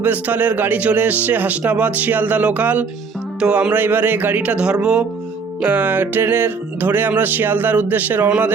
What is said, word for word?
গন্তব্যস্থলের গাড়ি চলে এসছে হাসনাবাদ শিয়ালদা লোকাল। তো আমরা এবারে গাড়িটা ধরবো, ট্রেনের ধরে আমরা শিয়ালদার উদ্দেশ্যে রওনা দেব।